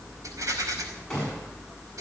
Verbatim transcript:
(no speech)